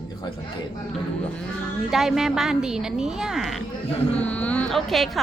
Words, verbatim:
จะคอยสังเกตไม่รู้หรอกนี่ได้แม่บ้านดีนะเนี่ยโอเคค่ะ